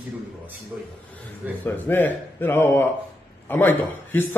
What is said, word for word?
切るのはしんどいなというですね。そうですね。で、青は甘いと。必殺